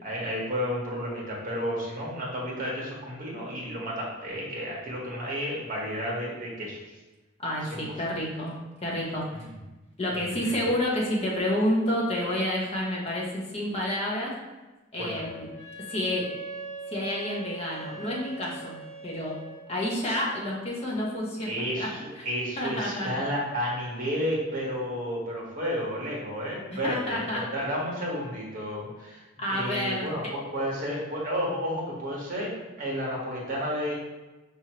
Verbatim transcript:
Ahí, ahí puede haber un problemita, pero si no, una tablita de quesos con vino y lo mataste, ¿eh? Que aquí lo que más hay es variedad de, de quesos, Ay, sí, qué cien por ciento. rico, qué rico. Ujú. Lo que sí seguro que si te pregunto, te voy a dejar, me parece, sin palabras, Cuéntame. eh, si, si hay alguien vegano. No es mi caso, pero ahí ya los quesos no funcionan. Eso, eso escala a niveles, pero, pero feo, lejos, ¿eh? Espérate, da- da- dame un segundito. A Eh, ver, bueno, pu- puede ser, pu- ojo, ojo que puede ser eh, la napolitana de